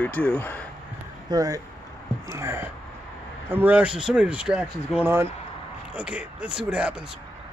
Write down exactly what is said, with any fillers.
too. All right. I'm rushed. There's so many distractions going on. Okay, let's see what happens.